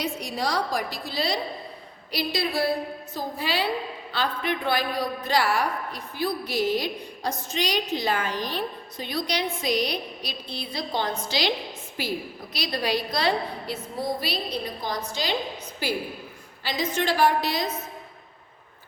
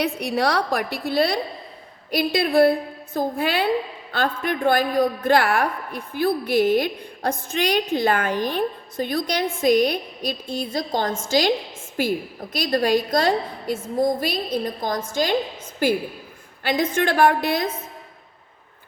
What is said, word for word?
in a particular interval. So when after drawing your graph, if you get a straight line, so you can say it is a constant speed. Okay, the vehicle is moving in a constant speed. Understood about this?